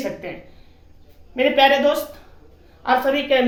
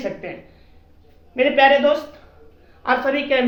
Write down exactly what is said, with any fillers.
सकते हैं। मेरे प्यारे दोस्त, आप सभी के